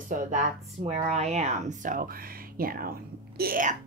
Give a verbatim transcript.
So that's where I am. So, you know, yeah.